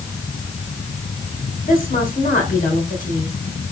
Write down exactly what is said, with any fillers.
This must not be done with the teas.